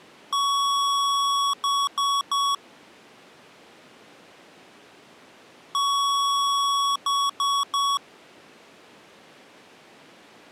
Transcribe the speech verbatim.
(no speech)